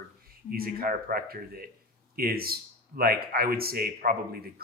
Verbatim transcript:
He's mm-hmm. a chiropractor that is, like, I would say probably the